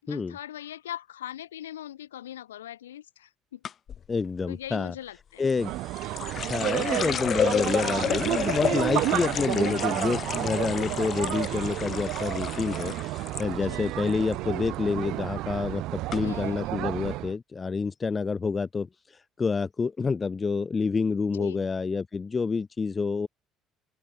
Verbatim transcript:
And hmm. Third वही है कि आप खाने-पीने में उनकी कमी ना करो एटलीस्ट। एकदम, तो यही हाँ। मुझे लगता है। एक हाँ, ये तो एकदम बहुत बढ़िया बात बोली और बहुत नाइसली आपने बोला कि गेस्ट घर आने पे रेडी करने का जो आपका रूटीन है अ, जैसे पहले ही आपको देख लेंगे कहाँ का मतलब क्लीन करना की ज़रूरत है और इंस्टेंट अगर होगा तो क कु मतलब जो लिविंग रूम हो जी। गया या फिर जो भी चीज़ हो